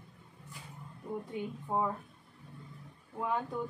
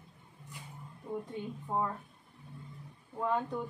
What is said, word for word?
two, three, four. one, two,